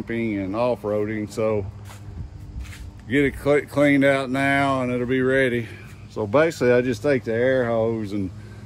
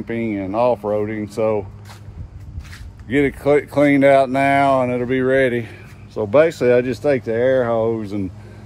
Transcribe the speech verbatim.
and off-roading. So get it cl cleaned out now and it'll be ready. So basically I just take the air hose and